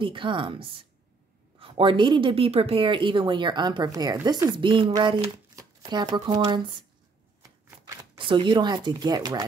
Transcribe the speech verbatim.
becomes, or needing to be prepared even when you're unprepared. This is being ready, Capricorns, so you don't have to get ready.